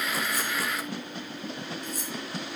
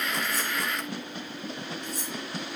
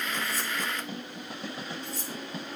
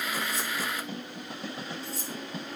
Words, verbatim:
(no speech)